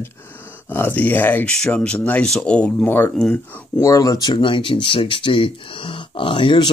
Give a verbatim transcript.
Uh, the Hagstroms, a nice old Martin. Wurlitzer, nineteen sixty. Uh, here's